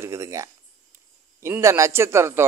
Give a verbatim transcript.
இருக்குதுங்க. இந்த நட்சத்திரத்தோட